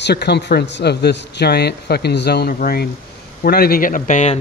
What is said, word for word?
circumference of this giant fucking zone of rain. We're not even getting a band.